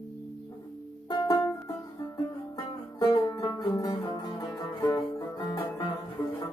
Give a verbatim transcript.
(no speech)